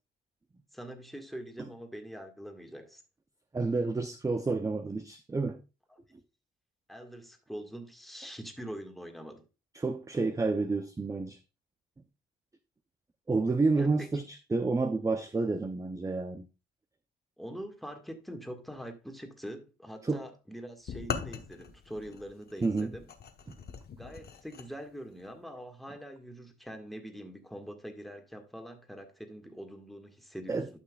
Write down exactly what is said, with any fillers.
Sana bir şey söyleyeceğim ama beni yargılamayacaksın. Sen de Elder Scrolls oynamadın hiç, değil mi? Elder Scrolls'un hiçbir oyununu oynamadım. Çok şey kaybediyorsun bence. Oblivion Yani Remaster pek çıktı. Ona bir başla dedim bence yani. onu fark ettim. Çok da hype'lı çıktı. Çok Hatta biraz şeyini de izledim. Tutorial'larını da hı hı. izledim. Gayet de güzel görünüyor ama o hala yürürken ne bileyim bir kombata girerken falan karakterin bir odunluğunu E, hissediyorsun.